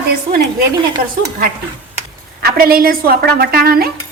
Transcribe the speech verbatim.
દેશું અને ગ્રેવીને કરશું ઘાટી. આપણે લઈ લઈશું આપણા વટાણાને